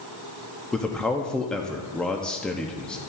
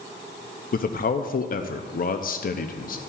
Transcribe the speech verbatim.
With a powerful effort, Rod steadied himself.